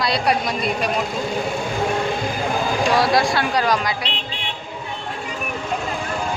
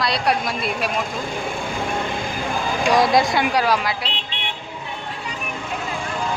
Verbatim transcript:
એક જ મંદિર છે મોટું, તો દર્શન કરવા માટે